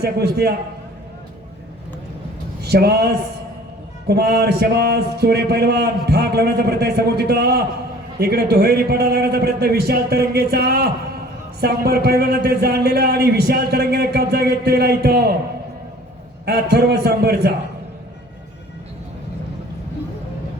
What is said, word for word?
कुस्त्या शबास कुमार शबास चोरे पैलवान ठाक लावण्याचा प्रयत्न समोर तिथं इकडे दुहेरी पडा लागण्याचा प्रयत्न विशाल तरंगेचा सांबर पैलवान ते जाणलेला आणि विशाल तरंगेने कब्जा घेतलेला इथं अथर्व सांबरचा